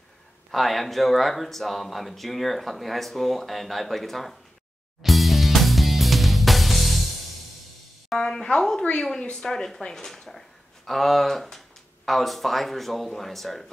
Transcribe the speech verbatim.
Hi, I'm Joe Roberts. Um, I'm a junior at Huntley High School and I play guitar. Um, how old were you when you started playing the guitar? Uh, I was five years old when I started playing.